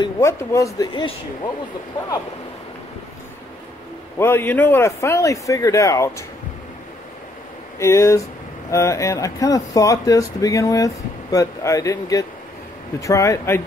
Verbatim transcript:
What was the issue? What was the problem? Well, you know what I finally figured out is, uh, and I kind of thought this to begin with, but I didn't get to try it. I